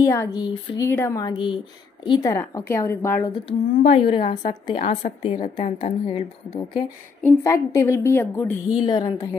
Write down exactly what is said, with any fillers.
ಆಗಿ ಫ್ರೀಡಮ್ ಆಗಿ ಈ ಥರ ಓಕೆ ಅವ್ರಿಗೆ ಬಾಳೋದು ತುಂಬ ಇವ್ರಿಗೆ ಆಸಕ್ತಿ ಆಸಕ್ತಿ ಇರುತ್ತೆ ಅಂತಲೂ ಹೇಳ್ಬೋದು. Okay in fact they will be a good healer ಅಂತ ಹೇಳಿ